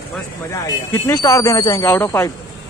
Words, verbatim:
बस मजा आ गया। कितने स्टार देना चाहेंगे आउट ऑफ फाइव?